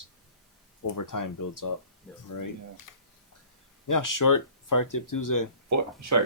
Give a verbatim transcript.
over time builds up, yeah. right? Yeah. yeah, short Fire Tip Tuesday. For, short.